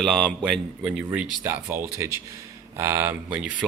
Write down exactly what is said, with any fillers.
alarm when when you reach that voltage, um, when you fly